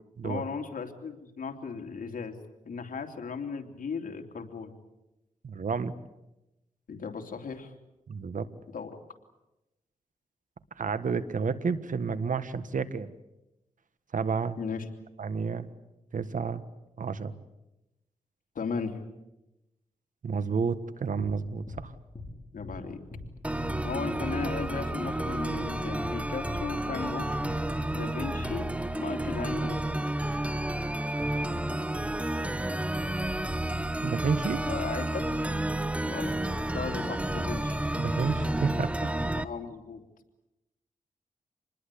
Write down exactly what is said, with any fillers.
هو دول. العنصر الأساسي في صناعة الإزاز: النحاس، الرمل، الجير، الكربون. الرمل. الإجابة الصحيحة. بالظبط. دورك. عدد الكواكب في المجموعة الشمسية كام؟ سبعة، ماشي. ثمانية، تسعة، عشرة. ثمانية. مظبوط، كلام مظبوط، صح. إجابة عليك. هو الفنان الذي رسم لوحة بيكاسو، فان جوخ، دافنشي، مايكل أنجلو. دافنشي. أعيدك. لا ده صح، دافنشي. دافنشي. اه مظبوط.